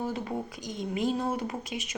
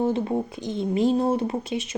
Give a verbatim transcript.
ноутбук і мій ноутбук, якщо